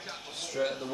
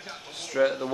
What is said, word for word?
Straight at the